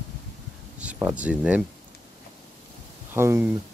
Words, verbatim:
Spuds in them. Home